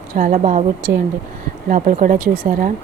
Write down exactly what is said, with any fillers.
చాలా బాగా వచ్చాయండి. లోపల కూడా చూసారా